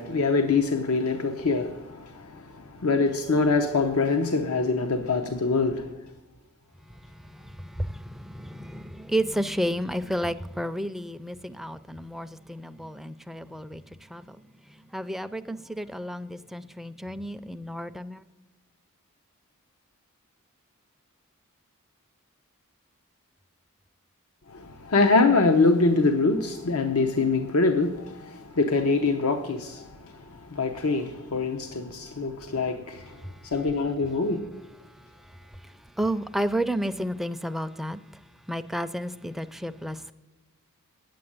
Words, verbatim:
We have a decent rail network here, but it's not as comprehensive as in other parts of the world. It's a shame. I feel like we're really missing out on a more sustainable and enjoyable way to travel. Have you ever considered a long distance train journey in North America? I have. I have looked into the routes and they seem incredible. The Canadian Rockies by train, for instance, looks like something out of the movie. Oh, I've heard amazing things about that. My cousins did a trip last